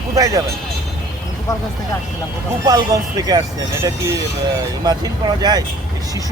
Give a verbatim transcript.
কোথায় যাবেন? গোপালগঞ্জ থেকে আসছিলাম। গোপালগঞ্জ থেকে আসছেন, এটা কি ইমাজিন করা যায়? শিশু